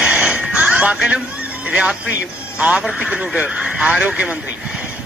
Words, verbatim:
പകലും രാത്രിയും ആവർത്തിക്കുന്നത് ആരോഗ്യമന്ത്രി.